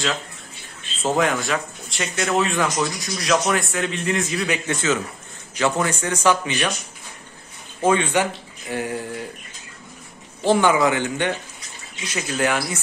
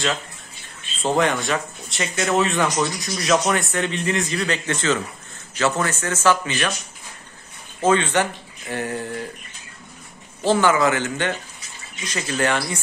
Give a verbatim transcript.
Soba yanacak. Çekleri o yüzden koydum. Çünkü Japon esleri bildiğiniz gibi bekletiyorum. Japon esleri satmayacağım. O yüzden ee, onlar var elimde. Bu şekilde yani.